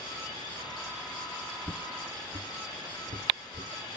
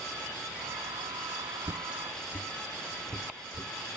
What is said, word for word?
(no speech)